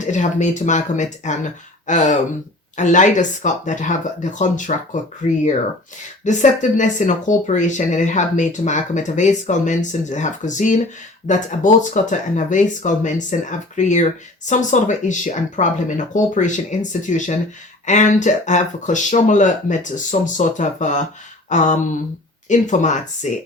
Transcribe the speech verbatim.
it have made to Malcolm it and um Elida Scott that have the contract or career. Deceptiveness in a corporation, and it have made to Malcolm it a vase called Menson to have cuisine that a boat scutter and a vase called Menson have career some sort of an issue and problem in a corporation institution, and have Koshomala met some sort of uh, um information